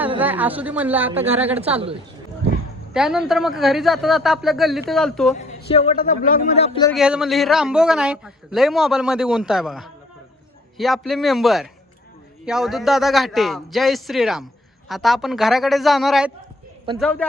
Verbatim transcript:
असू दे म्हणलं आता घराकडे चाललोय. त्यानंतर मग घरी जाता जाता आपल्या गल्लीत चालतो. शेवटाचा ब्लॉग मध्ये आपल्याला घ्यायचं म्हणलं ही रामभाऊ का नाही लय मोबाईल मध्ये गुंताय बघा. ही आपले मेंबर हे अवधूत दादा घाटे. जय श्रीराम. आता आपण घराकडे जाणार आहेत पण जाऊ द्या.